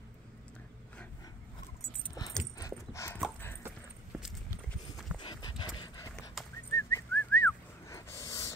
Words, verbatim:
(no speech)